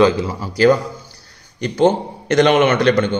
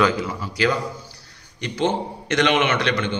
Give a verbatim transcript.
வைக்கலாம். ஓகேவா? இப்போது இதெல்லாம் உங்களை மட்டும் பண்ணிக்கோங்க.